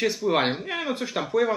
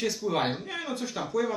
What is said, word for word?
się z pływaniem. Nie, no coś tam pływam,